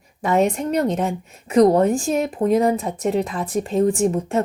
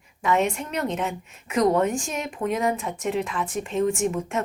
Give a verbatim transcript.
나의 생명이란 그 원시의 본연한 자체를 다시 배우지 못하고